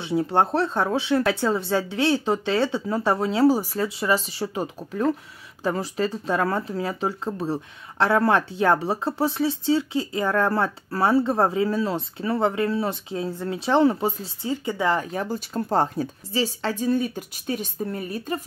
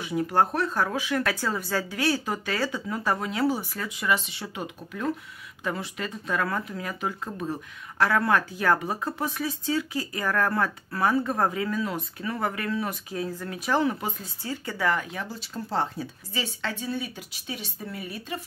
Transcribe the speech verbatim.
неплохой, хороший. Хотела взять две, и тот, и этот, но того не было. В следующий раз еще тот куплю, потому что этот аромат у меня только был. Аромат яблоко после стирки и аромат манго во время носки. Ну, во время носки я не замечала, но после стирки, да, яблочком пахнет. Здесь один литр четыреста миллилитров